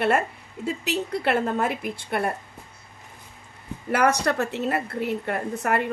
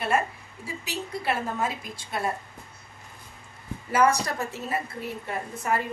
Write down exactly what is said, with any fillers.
Colour, இது pink கலந்த மாதிரி பீச் கலர். லாஸ்ட்டாக பார்த்தீங்கன்னா க்ரீன் கலர். இந்த சாரீ